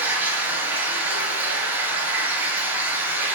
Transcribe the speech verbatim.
(no speech)